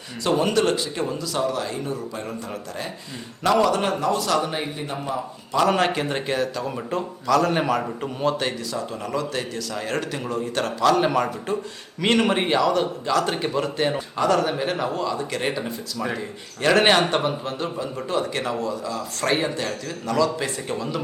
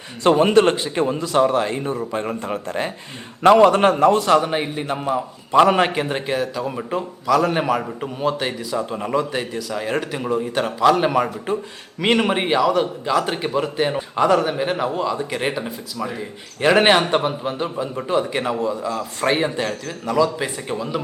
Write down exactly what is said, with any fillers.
So ಒಂದು ಲಕ್ಷಕ್ಕೆ ಒಂದು ಸಾವಿರದ ಐನೂರು ರೂಪಾಯಿಗಳನ್ನು ತಗೊಳ್ತಾರೆ. ನಾವು ಅದನ್ನು ನಾವು ಸಹ ಅದನ್ನು ಇಲ್ಲಿ ನಮ್ಮ ಪಾಲನಾ ಕೇಂದ್ರಕ್ಕೆ ತಗೊಂಡ್ಬಿಟ್ಟು ಪಾಲನೆ ಮಾಡಿಬಿಟ್ಟು ಮೂವತ್ತೈದು ದಿವಸ ಅಥವಾ ನಲವತ್ತೈದು ದಿವಸ ಎರಡು ತಿಂಗಳು ಈ ಥರ ಪಾಲನೆ ಮಾಡಿಬಿಟ್ಟು ಮೀನು ಮರಿ ಯಾವುದ ಗಾತ್ರಕ್ಕೆ ಬರುತ್ತೆ ಅನ್ನೋ ಆಧಾರದ ಮೇಲೆ ನಾವು ಅದಕ್ಕೆ ರೇಟನ್ನು ಫಿಕ್ಸ್ ಮಾಡ್ತೀವಿ. ಎರಡನೇ ಹಂತ ಬಂದು ಬಂದು ಬಂದ್ಬಿಟ್ಟು ಅದಕ್ಕೆ ನಾವು ಫ್ರೈ ಅಂತ ಹೇಳ್ತೀವಿ. ನಲವತ್ತು ಪೈಸೆಗೆ ಒಂದು